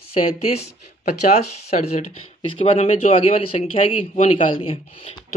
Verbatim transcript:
सैंतीस, पचास, सड़सठ। इसके बाद हमें जो आगे वाली संख्या आएगी वो निकालनी है। तो